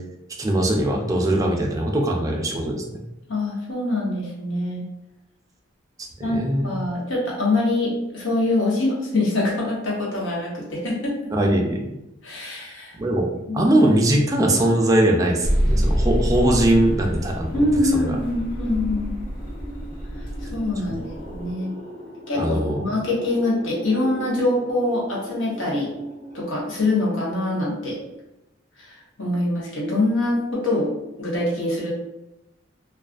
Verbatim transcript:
引き伸ばすにはどうするかみたいなことを考える仕事ですね。ああ、そうなんですね。ですなんね。か、ちょっとあまりそういうお仕事に関わったことがなくて。あ、いえいえ。でも、あんまり身近な存在ではないですよね。その、法法人なんで、たあの、うんうお客さんが。んうんうん。そうなんですね。結構、あの、マーケティングっていろんな情報を集めたりとかするのかななんて思いますけど、どんなことを具体的にする